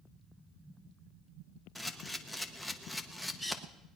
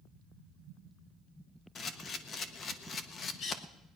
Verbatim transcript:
(no speech)